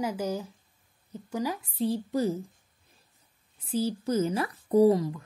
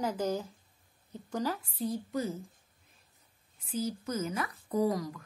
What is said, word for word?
என்னது இப்பனா சீப்பு சீப்புனா கோம்பு